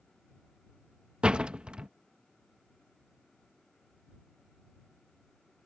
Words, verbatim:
(no speech)